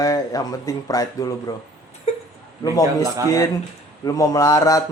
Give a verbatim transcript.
Yang penting pride dulu bro. Lu mau miskin, lu mau melarat,